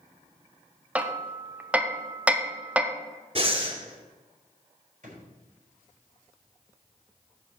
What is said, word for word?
(no speech)